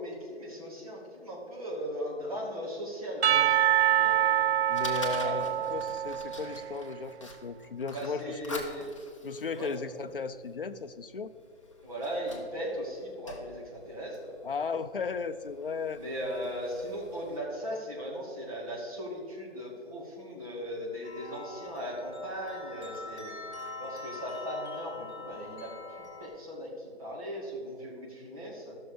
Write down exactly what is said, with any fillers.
mais c'est aussi un film un peu euh, un drame social. Mais euh, c'est quoi l'histoire déjà? Je me souviens plus bien. Bah, moi, je me souviens, je me souviens qu'il y a les extraterrestres qui viennent, ça c'est sûr. Voilà, et ils pètent aussi pour appeler les extraterrestres. Ah ouais, c'est vrai. Mais euh, sinon, au-delà de ça, c'est vraiment c'est la, la solitude profonde des, des anciens à la campagne. C'est lorsque sa femme meurt, du coup, bah, il n'a plus personne à qui parler. Ce bon vieux Louis de Funès.